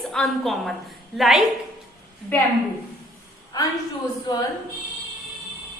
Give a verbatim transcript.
uncommon, like bamboo. Anshu swan